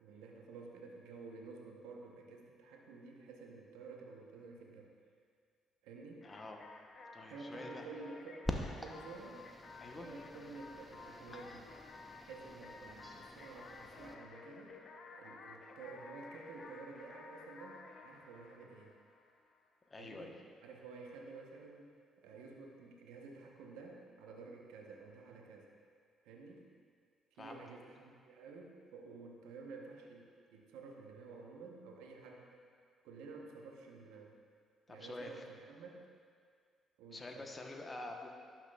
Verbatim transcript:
اللي احنا خلاص بقينا في الجو ونظبط برضه أجهزة التحكم دي بحيث إن الطيارة تبقى متزنة في الجو، فاهمني؟ اه طيب أنا سؤال بقى. بالنسبة لي ممكن أحط نظام ايوه يكون محدد للتقنيات دي، بحيث إن السرعة السرعة البطيئة الطيار هو الكابتن الطيار اللي قاعد أصلا ده عارف هو هيعمل إيه، ايوه ايوه عارف هو هيخلي مثلا آه، يظبط جهاز التحكم ده على درجة كذا أو ده على كذا، فاهمني؟ في فهمت. أجهزة تحكم كتير أوي والطيار ما ينفعش يتصرف بدماغه عموما أو أي حد، كلنا ما بنتصرفش بدماغنا، طب يعني مثلا سؤال، يا أستاذ محمد قول. سؤال بس قبل بقى